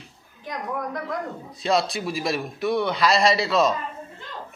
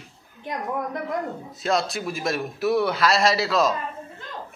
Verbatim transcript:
क्या बंद करू से अच्छी बुझी पारू तू हाय हाय डे कह